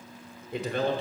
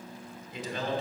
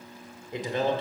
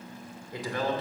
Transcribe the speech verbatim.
It developed